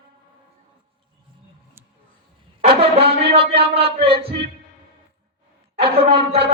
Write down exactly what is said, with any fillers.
এত দামি নবী আমরা পেয়েছি, এত মর্যাদা